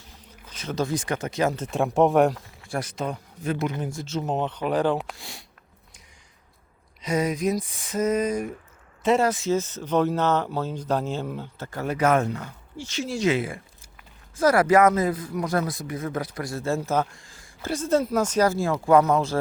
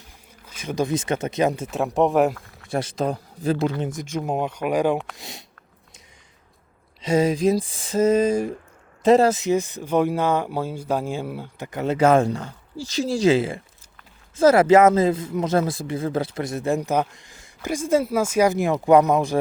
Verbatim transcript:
środowiska takie antytrumpowe, chociaż to wybór między dżumą a cholerą. Więc teraz jest wojna, moim zdaniem, taka legalna. Nic się nie dzieje. Zarabiamy, możemy sobie wybrać prezydenta. Prezydent nas jawnie okłamał, że